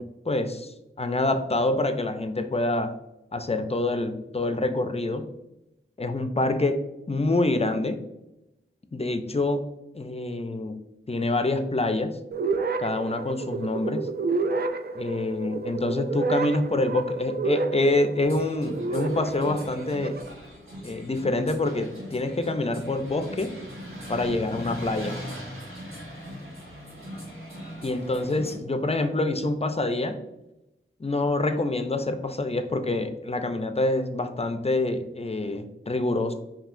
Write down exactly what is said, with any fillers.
pues han adaptado para que la gente pueda hacer todo el, todo el recorrido. Es un parque muy grande, de hecho eh, tiene varias playas, cada una con sus nombres. Eh, entonces tú caminas por el bosque, es, es, es, un, es un paseo bastante eh, diferente porque tienes que caminar por bosque para llegar a una playa. Y entonces yo, por ejemplo, hice un pasadía. No recomiendo hacer pasadías porque la caminata es bastante eh, rigurosa,